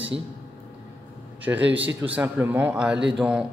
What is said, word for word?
Ici, j'ai réussi tout simplement à aller dans